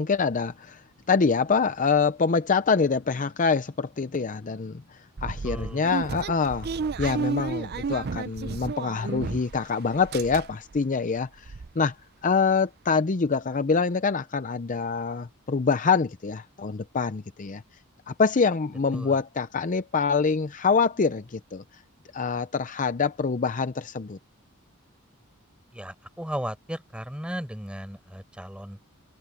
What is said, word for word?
Mungkin ada tadi ya, apa, eee, pemecatan gitu ya, P-H-K seperti itu ya, dan akhirnya heeh, Interesting, ya memang I'm I'm itu not akan not too sure. mempengaruhi Kakak banget tuh ya, pastinya ya. Nah, eee, tadi juga Kakak bilang ini kan akan ada perubahan gitu ya, tahun depan gitu ya. Apa sih yang Betul. membuat Kakak nih paling khawatir gitu, eee, terhadap perubahan tersebut? Ya, aku khawatir karena dengan, eee, calon